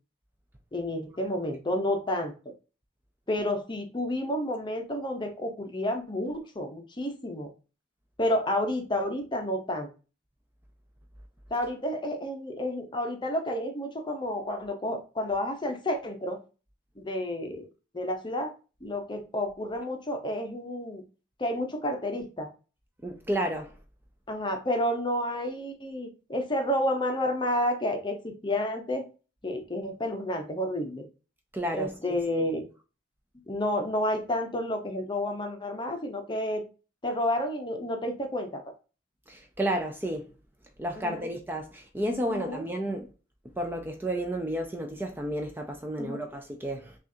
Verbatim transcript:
En este momento no tanto, pero sí tuvimos momentos donde ocurría mucho, muchísimo, pero ahorita, ahorita no tanto. O sea, ahorita, es- es- es- ahorita lo que hay es mucho como cuando, co- cuando vas hacia el centro de, de la ciudad, lo que ocurre mucho es mm, que hay muchos carteristas. Claro, Ajá, pero no hay ese robo a mano armada que, que existía antes, que, que es espeluznante, es horrible. claro, sí, sí. Este, no, no hay tanto lo que es el robo a mano armada, sino que te robaron y no, no te diste cuenta, pues. Claro, sí, los Ujú, carteristas. Y eso, bueno, ujú, también, por lo que estuve viendo en videos y noticias, también está pasando en ujú. Europa, así que...